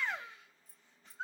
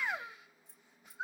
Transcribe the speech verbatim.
(no speech)